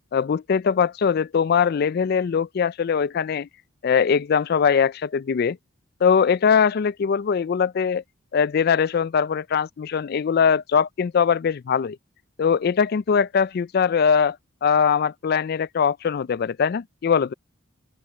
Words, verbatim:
আহ, বুঝতেই তো পারছো যে তোমার লেভেলের লোকই আসলে ওইখানে এক্সাম সবাই একসাথে দিবে। তো এটা আসলে কি বলবো, এগুলাতে জেনারেশন তারপরে ট্রান্সমিশন এগুলা জব কিন্তু আবার বেশ ভালোই। তো এটা কিন্তু একটা ফিউচার আমার প্ল্যানের একটা অপশন হতে পারে, তাই না? কি বলো তুমি?